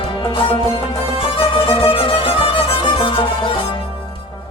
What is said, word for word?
(no speech)